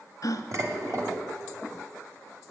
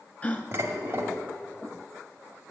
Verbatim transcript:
(no speech)